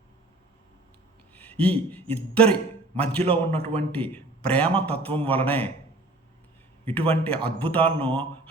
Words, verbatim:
ఈ ఇద్దరి మధ్యలో ఉన్నటువంటి ప్రేమ తత్వం వలనే ఇటువంటి అద్భుతాలను